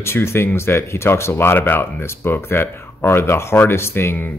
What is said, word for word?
Two things that he talks a lot about in this book that are the hardest thing